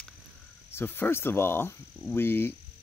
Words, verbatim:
So first of all, we